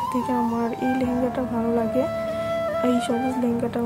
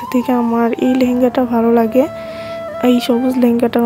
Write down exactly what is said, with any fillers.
থেকে আমার এই লেহেঙ্গাটা ভালো লাগে। এই সবুজ লেহেঙ্গাটা